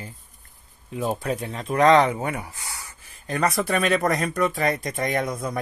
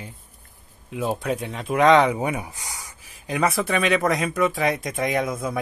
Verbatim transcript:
los pretes natural, bueno, el mazo Tremere, por ejemplo, trae, te traía los dos